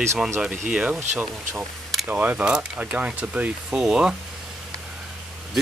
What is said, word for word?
These ones over here, which I'll, which I'll go over, are going to be for